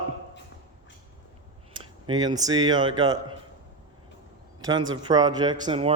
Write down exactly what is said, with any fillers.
You can see I got tons of projects and what